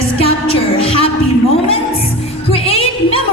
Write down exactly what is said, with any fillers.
Capture happy moments, create memories.